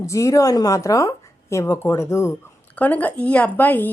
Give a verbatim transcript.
Zero అని మాత్రం ఇవ్వకూడదు. కనుక ఈ అబ్బాయి